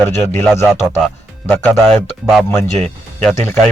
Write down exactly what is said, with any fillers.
दर्जा दिला जात होता. धक्कादायक बाब म्हणजे यातील काही